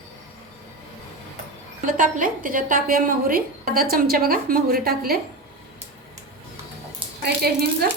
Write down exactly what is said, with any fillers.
तापले त्याच्यात टाकूया मोहरी, अर्धा चमचा बघा मोहरी टाकले, काय हिंग